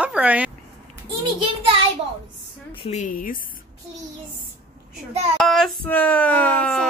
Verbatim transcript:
Alright. Amy, give me the eyeballs. Please. Please. Sure. The awesome. awesome.